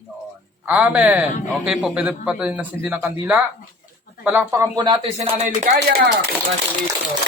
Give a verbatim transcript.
Amen. Okay po, pwede pa tayo nasindi ng kandila. Palakpakan po natin si Nanay Ligaya. Congratulations.